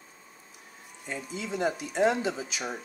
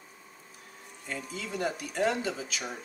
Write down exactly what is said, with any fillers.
And even at the end of a church,